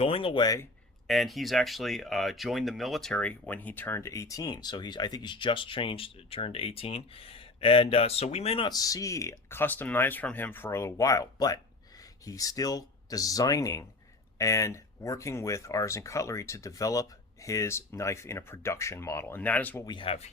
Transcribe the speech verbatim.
going away, and he's actually uh, joined the military when he turned eighteen. So he's, I think he's just changed, turned eighteen. And uh, so we may not see custom knives from him for a little while, but he's still designing and working with Artisan Cutlery to develop his knife in a production model. And that is what we have here.